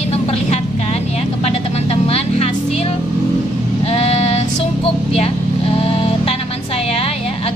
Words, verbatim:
memperlihatkan ya kepada teman-teman hasil uh, sungkup ya uh, tanaman saya ya.